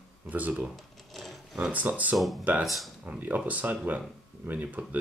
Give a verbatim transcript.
visible. Uh, it's not so bad on the upper side when when you put the